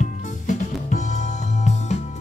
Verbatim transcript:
(no speech)